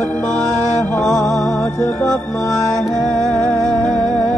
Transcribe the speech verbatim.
My heart above my head.